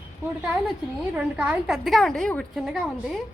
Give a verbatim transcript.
మూడు కాయలు వచ్చినాయి, రెండు కాయలు పెద్దగా ఉండి ఒకటి చిన్నగా ఉంది.